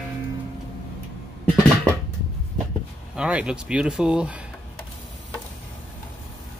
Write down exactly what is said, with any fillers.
Alright, looks beautiful.